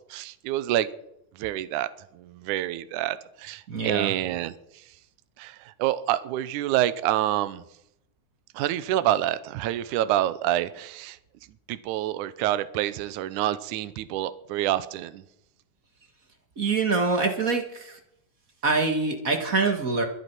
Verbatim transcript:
It was like very that, very that. Yeah. And well, uh, were you like, um, how do you feel about that? How do you feel about like people or crowded places or not seeing people very often? You know, I feel like I I kind of learn.